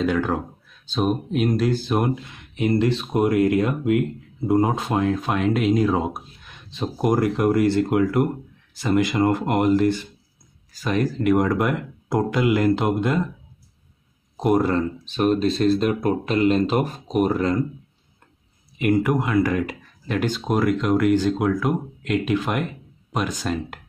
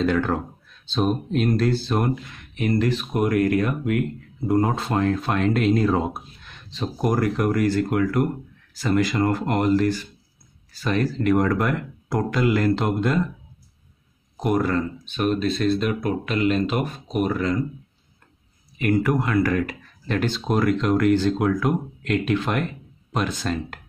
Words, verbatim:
draw. So in this zone, in this core area, we do not find find any rock. So core recovery is equal to summation of all this size divided by total length of the core run. So this is the total length of core run into one hundred. That is core recovery is equal to eighty-five percent.